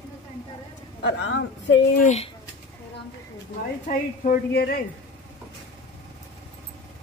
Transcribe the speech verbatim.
आराम से भाई साइड छोड़िए रे।